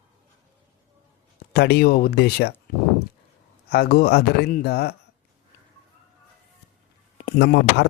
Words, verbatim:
ತಡೆಯುವ ಉದ್ದೇಶ ಹಾಗೂ ಅದರಿಂದ ನಮ್ಮ ಭಾರತ